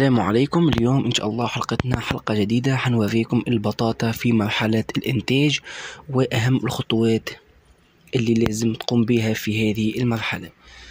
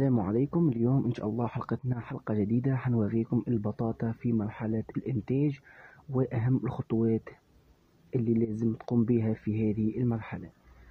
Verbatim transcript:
السلام عليكم. اليوم إن شاء الله حلقتنا حلقة جديدة حنوريكم البطاطا في مرحلة الإنتاج وأهم الخطوات اللي لازم تقوم بها في هذه المرحلة.